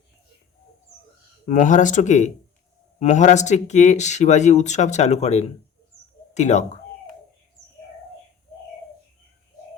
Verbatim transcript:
মহারাষ্ট্রকে মহারাষ্ট্রে কে শিবাজি উৎসব চালু করেন? তিলক।